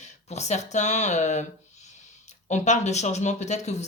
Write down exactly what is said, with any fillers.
Pour certains, euh, on parle de changement, peut-être que vous